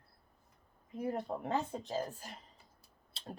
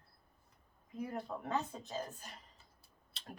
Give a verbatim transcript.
beautiful messages.